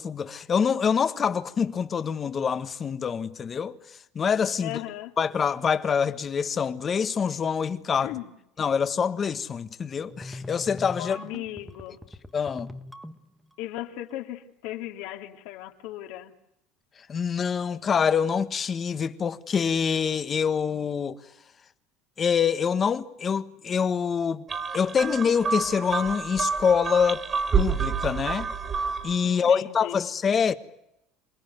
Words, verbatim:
fuga. Eu não, eu não ficava com, com todo mundo lá no fundão, entendeu? Não era assim, uhum. vai para vai para direção, Gleison, João e Ricardo. Não, era só Gleison, entendeu? Eu sentava... Ô, ger... amigo, ah. e você teve, teve viagem de formatura? Não, cara, eu não tive, porque eu... É, eu não... Eu, eu, eu terminei o terceiro ano em escola pública, né? E a oitava série